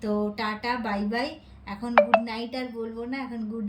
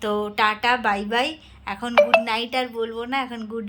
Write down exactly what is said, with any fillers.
তো tata bye bye. এখন good night আর বলবো না, এখন গুড